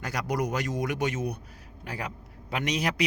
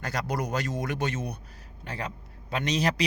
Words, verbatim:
นะครับบ่รู้ว่าอยู่หรือบ่อยู่นะครับวันนี้แฮปปี้